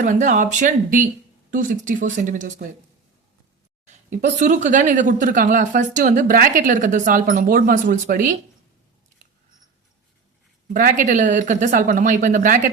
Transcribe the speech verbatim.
வந்து option D two sixty four centimetre square. இப்போ சுருக்குகன் இதை கொடுத்துருக்காங்களா, ஃபர்ஸ்ட் வந்து பிராக்கெட்ல இருக்கிறத சால்வ் பண்ணும். போர்ட் மாஸ் ரூல்ஸ் படி பிராக்கெட்ல இருக்கிறத சால்வ் பண்ணுமா. இப்போ இந்த பிராக்கெட்